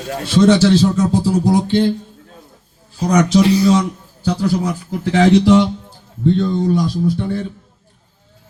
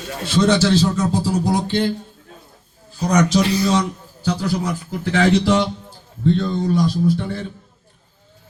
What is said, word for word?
স্বৈরাচারী সরকার পতন উপলক্ষে সরারচর ইউনিয়ন ছাত্র সমাজ কর্তৃক আয়োজিত বিজয় উল্লাস অনুষ্ঠানের